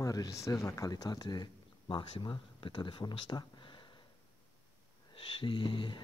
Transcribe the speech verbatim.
Înregistrez la calitate maximă pe telefonul ăsta și